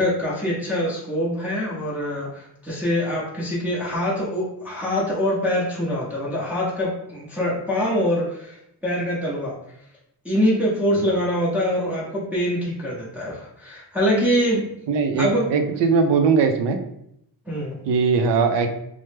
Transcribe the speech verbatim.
काफ़ी अच्छा स्कोप है और जैसे आप किसी के हाथ ओ हाथ और पैर छूना होता है, मतलब हाथ का फ्र पाँव और पैर का तलवा, इन्हीं पे फ़ोर्स लगाना होता है और आपको पेन ठीक कर देता है। हालाँकि नहीं, एक अब एक चीज़ मैं बोलूँगा इसमें हुँ, कि हाँ,